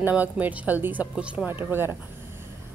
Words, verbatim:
नमक मिर्च हल्दी सब कुछ, टमाटर वगैरह।